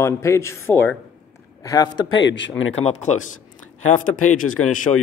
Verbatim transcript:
On page four, half the page, I'm going to come up close, half the page is going to show you